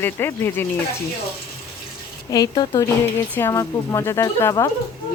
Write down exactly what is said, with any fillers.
তেলেতে ভেজে নিয়েছি। এই তো তৈরি হয়ে গেছে আমার খুব মজাদার কাবাব।